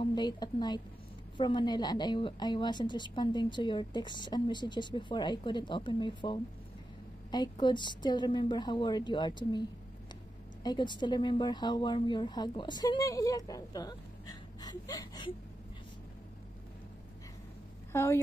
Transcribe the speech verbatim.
late at night from Manila, and I, I wasn't responding to your texts and messages before I couldn't open my phone. I could still remember how worried you are to me. I could still remember how warm your hug was. Naiiyak ako. How